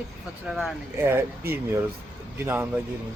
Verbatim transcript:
Fatura vermedik. Ee, yani. Bilmiyoruz. Günahına girmiş